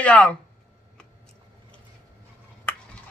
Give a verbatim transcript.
y'all.